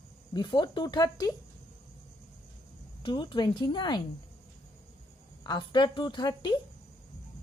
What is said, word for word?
Before two thirty, two twenty-nine. After two thirty,